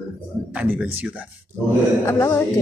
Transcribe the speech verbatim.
a nivel ciudad. Hablaba de que